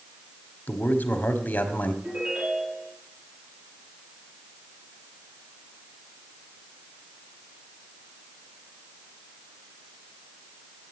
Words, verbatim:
The words were hardly out of my mouth.